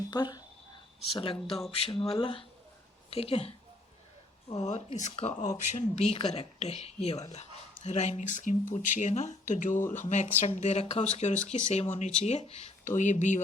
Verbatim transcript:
पर select the option वाला, ठीक है, और इसका ऑप्शन बी करेक्ट है, ये वाला राइमिंग स्कीम पूछिए ना, तो जो हमें एक्सट्रैक्ट दे रखा है उसकी और उसकी सेम होनी चाहिए, तो ये बी